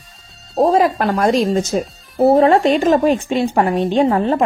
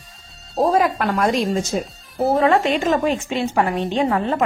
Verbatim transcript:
Over act பண்ண மாதிரி இருந்துச்சு. ஓவராலா தியேட்டர்ல போய் எக்ஸ்பீரியன்ஸ் பண்ண வேண்டிய நல்ல